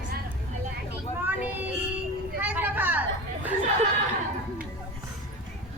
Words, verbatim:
Good morning, Hyderabad.